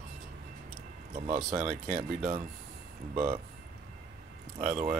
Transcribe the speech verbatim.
I'm not saying it can't be done, but either way,